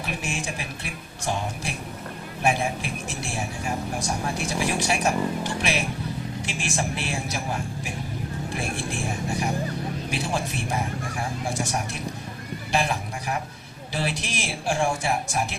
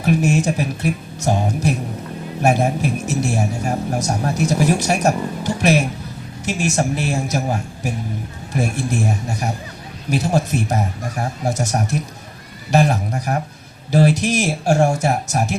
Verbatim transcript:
คลิปนี้จะเป็นคลิปสอนเพลงลายแดนเพลงอินเดียนะครับเราสามารถที่จะประยุกต์ใช้กับทุกเพลงที่มีสำเนียงจังหวะเป็นเพลงอินเดียนะครับมีทั้งหมดสี่แบบนะครับเราจะสาธิตด้านหลังนะครับโดยที่เราจะสาธิต